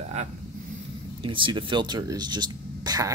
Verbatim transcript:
that. You can see the filter is just packed.